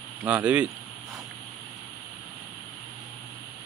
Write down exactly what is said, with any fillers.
Nah, Dewi.